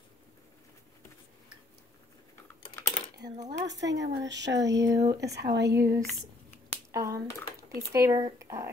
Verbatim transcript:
And the last thing I want to show you is how I use um, these Faber uh,